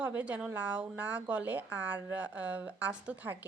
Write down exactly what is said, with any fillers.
হবে যেন লাউ না গলে আর আস্ত থাকে।